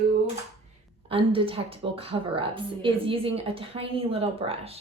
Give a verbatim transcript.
undetectable cover-ups mm-hmm. is using a tiny little brush.